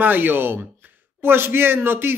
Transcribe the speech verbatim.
mayo. Pues bien, noticias.